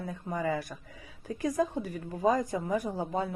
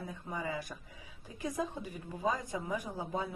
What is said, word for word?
мережах. Такі заходи відбуваються в межах глобального